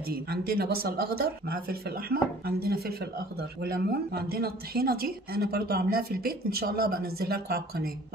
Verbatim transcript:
دي عندنا بصل اخضر مع فلفل احمر، عندنا فلفل اخضر وليمون، وعندنا الطحينه دي انا برضو عاملاها في البيت، ان شاء الله بقى انزلها لكم على القناه.